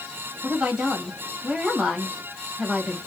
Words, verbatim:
What have I done? Where am I? Have I been